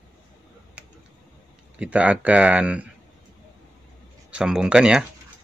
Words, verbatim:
Kita akan sambungkan ya.